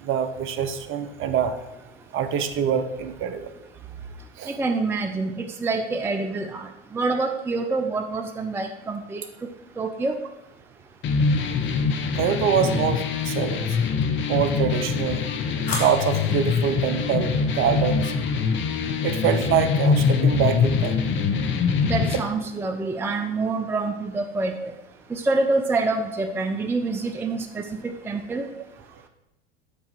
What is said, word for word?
the precision and uh, artistry were incredible. I can imagine. It's like a edible art. What about Kyoto? What was the like compared to Tokyo? Kyoto was more serious, more traditional, lots of beautiful temple gardens. It felt like uh, stepping back in time. That sounds lovely. I'm more drawn to the quiet historical side of Japan. Did you visit any specific temple?